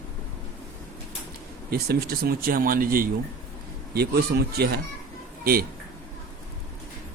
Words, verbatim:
ये समष्टि समुच्चय है, मान लीजिए यू, ये कोई समुच्चय है ए,